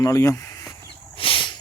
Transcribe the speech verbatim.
ਵਾਲੀਆਂ